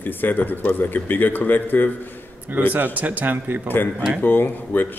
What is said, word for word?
He said that it was like a bigger collective. It was uh, ten people. Ten people, right? Which